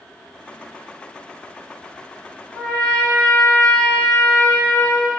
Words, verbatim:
(no speech)